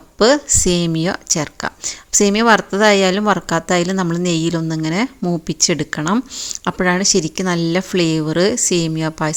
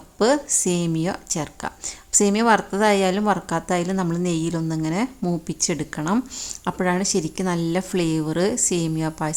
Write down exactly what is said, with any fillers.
Cup സേമിയ ചേർക്കാം. സേമിയ വറുത്തതായാലും വറുക്കാത്തതായാലും നമ്മൾ നെയ്യിലൊന്നിങ്ങനെ മൂപ്പിച്ചെടുക്കണം. അപ്പോഴാണ് ശരിക്കും നല്ല ഫ്ലേവർ സേമിയ പായസം